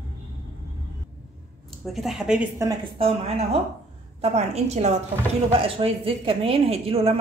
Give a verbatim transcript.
وكده يا حبايبي السمك استوى معانا اهو. طبعا انت لو هتحطي له بقى شويه زيت كمان هيديله لمعه